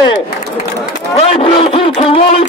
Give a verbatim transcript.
Wij willen zoeken,